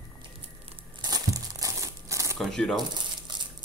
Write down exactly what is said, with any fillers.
Canjirão.